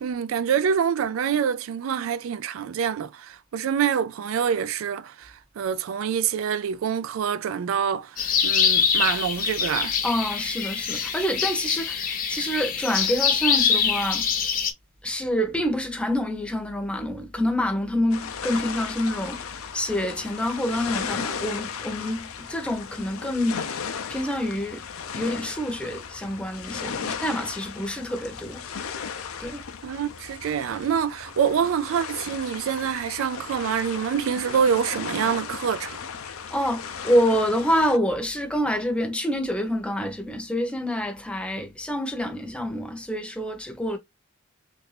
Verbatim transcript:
嗯，感觉这种转专业的情况还挺常见的。我身边有朋友也是，呃，从一些理工科转到嗯码农这边儿。啊，是的，是的，而且但其实其实转 data science 的话，是并不是传统意义上那种码农，可能码农他们更偏向是那种写前端后端那种代码，我们我们这种可能更偏向于有点数学相关的一些东西，代码其实不是特别多。对。啊，是这样。那我我很好奇，你现在还上课吗？你们平时都有什么样的课程？哦，我的话，我是刚来这边，去年九月份刚来这边，所以现在才项目是两年项目啊，所以说只过了